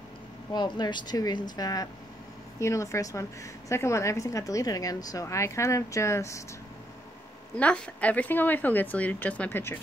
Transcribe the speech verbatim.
Well, there's two reasons for that. You know the first one. Second one, everything got deleted again, so I kind of just... Not everything on my phone gets deleted, just my pictures.